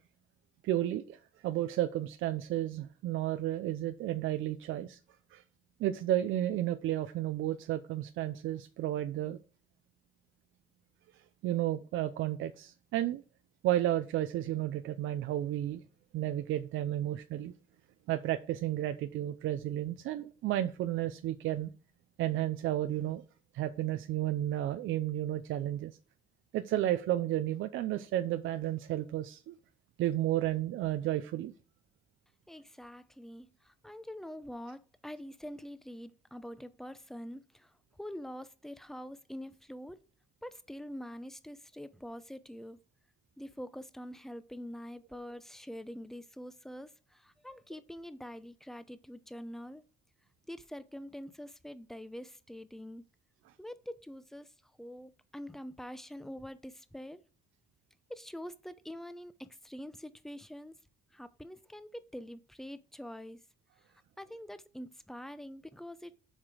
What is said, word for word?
purely about circumstances, nor uh, is it entirely choice. It's the i- interplay of you know both. Circumstances provide the you know uh, context, and while our choices you know determine how we navigate them emotionally. By practicing gratitude, resilience, and mindfulness, we can enhance our you know happiness even uh, in you know challenges. It's a lifelong journey, but understand the balance help us live more and uh, joyfully. Exactly. And you know what? I recently read about a person who lost their house in a flood but still managed to stay positive. They focused on helping neighbors, sharing resources, and keeping a daily gratitude journal. Their circumstances were devastating, but they chooses hope and compassion over despair. It shows that even in extreme situations, happiness can be deliberate choice. I think that's inspiring because it